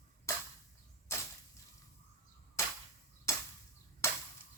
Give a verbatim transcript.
(no speech)